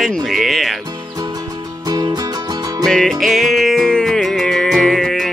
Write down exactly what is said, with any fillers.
Yeah. Me